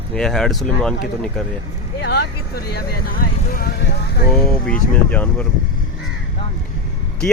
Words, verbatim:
ये हेड सुलेमान की तो निकल रही है, तो बीच में जानवर